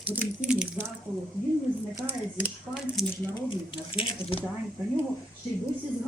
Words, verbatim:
потенційний заколот, він не зникає зі шпальт міжнародних газет, видань, про нього ще й досі згадують.